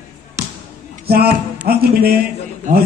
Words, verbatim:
자, 한 컵이네.